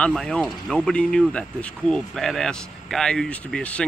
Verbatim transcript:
on my own. Nobody knew that this cool, badass guy who used to be a singer